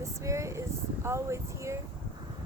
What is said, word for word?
The Spirit is always here.